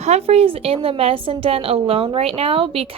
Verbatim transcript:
Humphrey's in the medicine den alone right now because